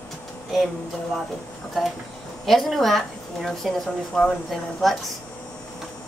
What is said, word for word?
in the lobby. Okay. He has a new map. If you've never seen this one before, when you play Mineplex.